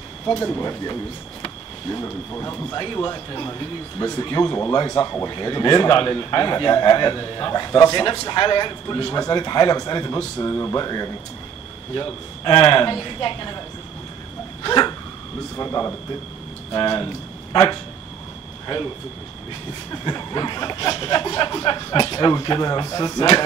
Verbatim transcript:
اتفضل مؤدي قوي في اي وقت مريض بس كيوز والله صح. هو الحياه بيرجع للحاله احتراف هي نفس الحاله يعني في كل مش مساله حاله مساله بص يعني يلا اه خلي ايدك انا بقى بص فرد على بتين اند اكشن. حلو الفكره مش قوي كده يا استاذ.